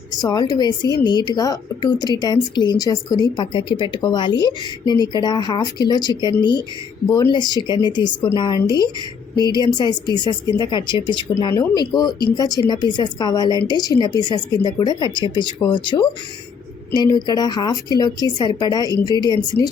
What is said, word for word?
Salt వేసి నీట్గా two three times clean చేసుకుని పక్కకి పెట్టుకోవాలి. నేను ఇక్కడ హాఫ్ కిలో చికెన్ని బోన్లెస్ చికెన్ని తీసుకున్నా అండి. మీడియం సైజ్ పీసెస్ కింద కట్ చేయించుకున్నాను. మీకు ఇంకా చిన్న పీసెస్ కావాలంటే చిన్న పీసెస్ కింద కూడా కట్ చేయించుకోవచ్చు. నేను ఇక్కడ హాఫ్ కిలోకి సరిపడా ఇంగ్రీడియంట్స్ని